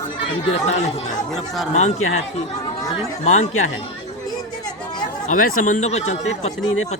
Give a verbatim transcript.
अभी गिरफ्तार नहीं हुआ। गिरफ्तार मांग क्या है आपकी? मांग क्या है? अवैध संबंधों के चलते पत्नी ने